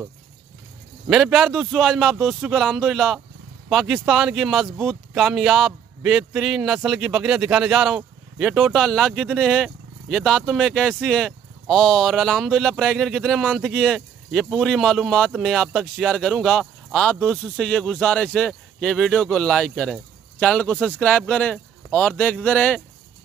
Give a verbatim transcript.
मेरे प्यार दोस्तों, आज मैं आप दोस्तों को अल्हम्दुलिल्लाह पाकिस्तान की मजबूत कामयाब बेहतरीन नस्ल की बकरियां दिखाने जा रहा हूं। ये टोटल नाक कितने हैं, ये दांतों में कैसी हैं और अल्हम्दुलिल्लाह प्रेग्नेंट कितने मंथ की है, ये पूरी मालूमात मैं आप तक शेयर करूंगा। आप दोस्तों से ये गुजारिश है कि वीडियो को लाइक करें, चैनल को सब्सक्राइब करें और देखते रहें